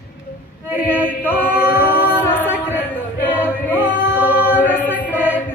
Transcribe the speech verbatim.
Rector secreto, rector secreto.